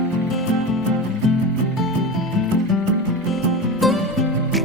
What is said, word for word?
(no speech)